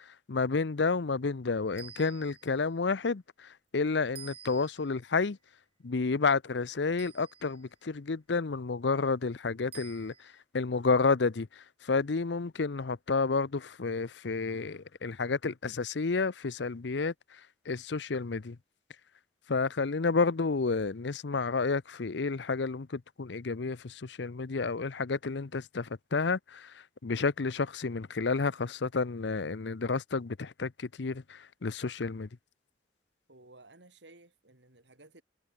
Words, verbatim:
ما بين ده وما بين ده، وإن كان الكلام واحد، إلا إن التواصل الحي بيبعت رسائل أكتر بكتير جدا من مجرد الحاجات ال- المجردة دي. فدي ممكن نحطها برضو في في الحاجات الأساسية في سلبيات السوشيال ميديا. فخلينا برضو نسمع رأيك في ايه الحاجة اللي ممكن تكون إيجابية في السوشيال ميديا، أو ايه الحاجات اللي انت استفدتها بشكل شخصي من خلالها، خاصة ان دراستك بتحتاج كتير للسوشيال ميديا. هو انا شايف ان من الحاجات